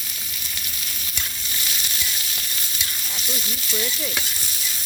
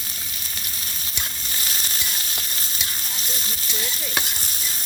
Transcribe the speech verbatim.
এত হিট হয়েছে।